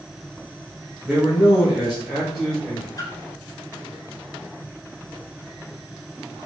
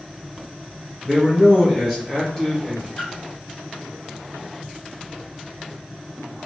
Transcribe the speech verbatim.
They were known as active and